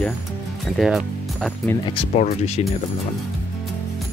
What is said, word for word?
ya. Nanti admin explore di sini ya teman-teman.